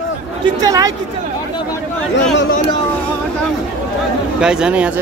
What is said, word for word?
guys है ना यहाँ